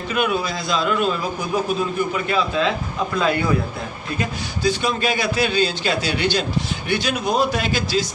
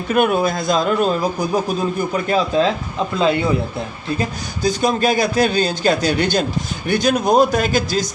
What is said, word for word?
सैकड़ों रो है, हज़ारों रो है, वो खुद ब खुद उनके ऊपर क्या होता है, अप्लाई हो जाता है। ठीक है, तो इसको हम क्या कहते हैं, रेंज कहते हैं। रीजन रीजन वो होता है कि जिस